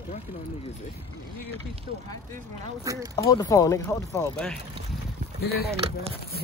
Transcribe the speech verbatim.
Dunking on niggas. If, nigga, if he still had this when I was here. Hold the phone, nigga. Hold the phone, man. Nigga.